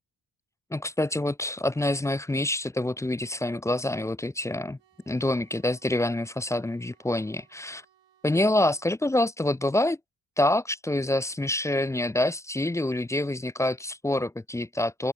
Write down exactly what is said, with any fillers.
Ну, кстати, вот одна из моих мечт- это вот увидеть своими глазами вот эти, а, домики, да, с деревянными фасадами в Японии. Поняла. Скажи, пожалуйста, вот бывает так, что из-за смешения, да, стилей у людей возникают споры какие-то о том